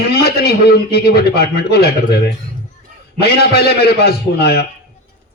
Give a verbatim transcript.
हिम्मत नहीं हुई उनकी कि वो डिपार्टमेंट को लेटर दे दें। महीना पहले मेरे पास फोन आया,